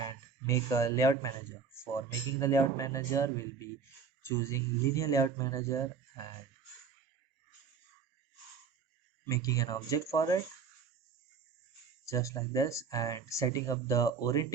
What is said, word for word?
and make a layout manager. For making the layout manager, we'll be choosing linear layout manager and making an object for it just like this, and setting up the orientation